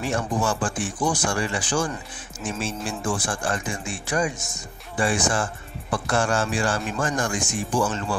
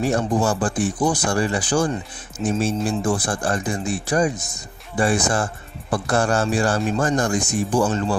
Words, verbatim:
Ini ang bumabati ko sa relasyon ni Maine Mendoza at Alden Richards dahil sa pagkarami-rami man ng resibo ang lumabas.